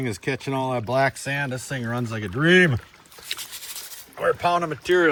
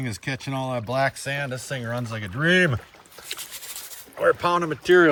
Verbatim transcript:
is catching all that black sand. This thing runs like a dream. We're pounding material.